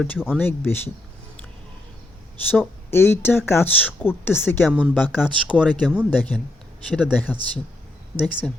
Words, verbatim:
অনেক বেশি। সো এইটা কাজ করতেছে কেমন বা কাজ করে কেমন দেখেন, সেটা দেখাচ্ছি। দেখছেন